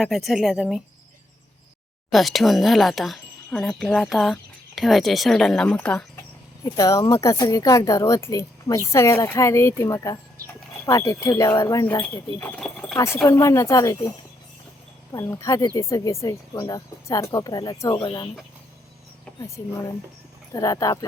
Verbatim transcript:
टाकायचं चालले आता मी. कस ठेवून झाला आता आणि आपल्याला आता ठेवायचे शरडांना मका. इथं मका सगळी कागदावर ओतली म्हणजे सगळ्याला खायला येते मका. पाटीत ठेवल्यावर भांड लागते ती, अशी पण भांडणं चालू ती, पण खाते ती सगळी सगळी कोंडा चार कोपऱ्याला चौघ जण अशी म्हणून. तर आता आपलं